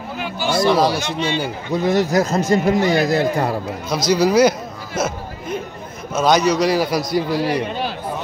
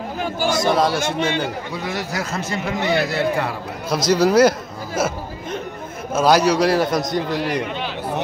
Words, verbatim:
الصلاة على سيدنا النبي. قلت خمسين بالمئة زي الكهرباء. خمسين بالمئة؟ راجل يقول لنا خمسين بالمئة.